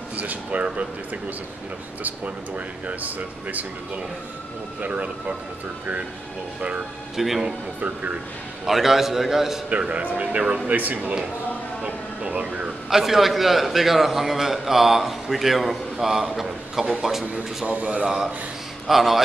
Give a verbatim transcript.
position player, but do you think it was a you know disappointment the way you guys uh, they seemed a little, a little better on the puck in the third period, a little better. Do you mean in the third period? Our guys, their guys? Their guys. I mean, they were they seemed a little, little, little hungrier. I feel like that they got a hung of it. Uh, we gave them uh, a couple of pucks in the neutral zone, but uh, I don't know.